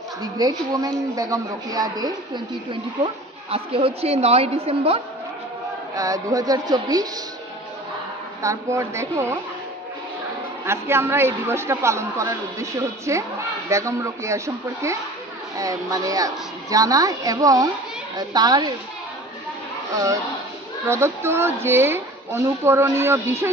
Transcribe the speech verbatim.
দি great women Begum Rokeya day twenty twenty four. আজকে হচ্ছে নয় ডিসেম্বর দু হাজার চব্বিশ। তারপর দেখো আজকে আমরা এই দিবসটা পালন করার উদ্দেশ্য হচ্ছে বেগম রোকেয়া সম্পর্কে মানে জানা এবং তার প্রদত্ত যে অনুকরণীয় বিষয়